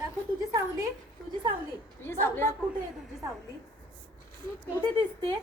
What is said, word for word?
दाखव तुझी सावली, तुझी सावली, तुझी सावली कुठे आहे? तुझी सावली कुठे दिसते?